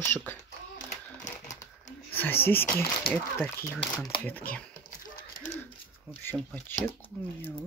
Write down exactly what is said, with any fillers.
Сосиски. Это такие вот конфетки. В общем, по чеку у меня